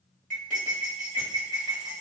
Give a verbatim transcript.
(no speech)